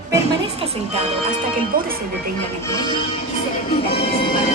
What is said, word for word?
Permanezca sentado hasta que el bote se detenga en el medio y se retira de ese